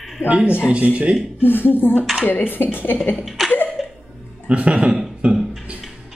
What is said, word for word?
Ih, já tem gente aí? Tirei sem querer.